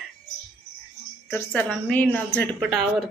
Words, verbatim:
तर चला मी ना झटपट आवर